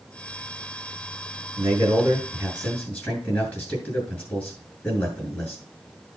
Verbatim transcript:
When they get older and have sense and strength enough to stick to their principles, then let them enlist.